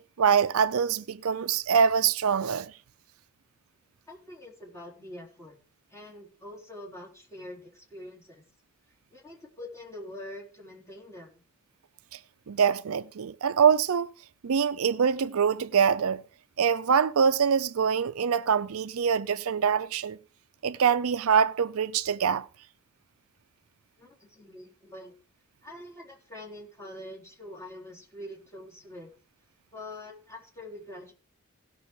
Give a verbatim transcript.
while others becomes ever stronger. I think it's about the effort and also about shared experiences. You need to put in the work to maintain them. Definitely. And also being able to grow together. If one person is going in a completely a different direction, it can be hard to bridge the gap. Mm, that's a great point. I had a friend in college who I was really close with, but after we graduated,